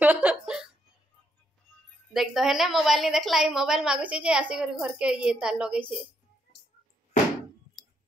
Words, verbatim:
देख तो हेने मोबाइल नहीं देखला, मोबाइल मांगु छे जे आसी घर घर के ये तार लगे छे।